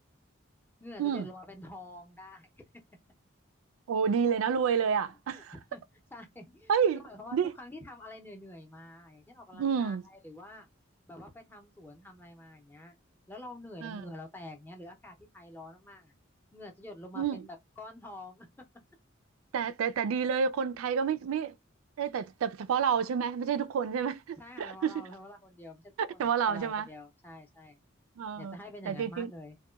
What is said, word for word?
เหงื่ออืมจะหยดลงมาเป็นทองได้ โอ้ดีเลยนะรวยเลยอ่ะ ใช่ เฮ้ยก็หมายความว่าดีทุกครั้งที่ทำอะไรเหนื่อยๆมาอย่างเช่นออกกำลัอืมงกายหรือว่าแบบว่าไปทำสวนทำอะไรมาอย่างเงี้ยแล้วเราเหนื่อยอืมแล้วเหงื่อเราแตกเงี้ยหรืออากาศที่ไทยร้อนมากๆอะเหงื่อจะหยดลงมาอืม เป็นแบบก้อนทอง แต่แต่แต่ดีเลยคนไทยก็ไม่ไม่เอ้ยแต่แต่เฉพาะเราใช่ไหมไม่ใช่ทุกคนใช่ไหม ใช่ค่ะเฉพาะเราเฉพาะเราคนเดียวไม่ใช่ทุกค นเฉพาะเราใช่ไหมฉพาะเราคนเดียวใช่ใช่เอออยากจะให้เป็นอย่างนั้นแต่จริง มากเลย